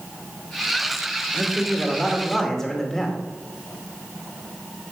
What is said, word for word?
I'm thinking that a lot of lions are in the pen.